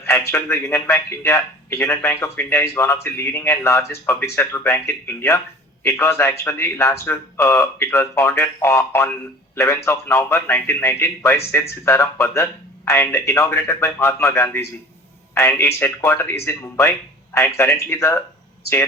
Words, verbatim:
Actually, the Union Bank India, Union Bank of India is one of the leading and largest public sector bank in India. It was actually launched, uh, it was founded on, on eleventh of November nineteen nineteen by Seth Sitaram Paddar and inaugurated by Mahatma Gandhi ji. And its headquarters is in Mumbai, and currently the chair